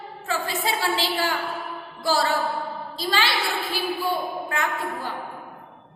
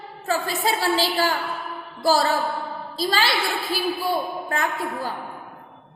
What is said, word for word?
Professor बनने का गौरव इमाम गुरखीम को प्राप्त हुआ।